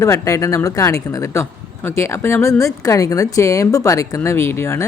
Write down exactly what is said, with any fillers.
വട്ടമായിട്ടാണ് നമ്മൾ കാണിക്കുന്നത് കേട്ടോ. ഓക്കെ, അപ്പോൾ നമ്മൾ ഇന്ന് കാണിക്കുന്നത് ചേമ്പ് പറിക്കുന്ന വീഡിയോ ആണ്.